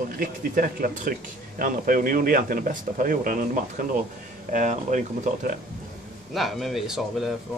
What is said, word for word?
Riktigt jäkla tryck i andra perioden. Gjorde egentligen den bästa perioden under matchen då. Eh, vad är din kommentar till det? Nej, men vi sa väl det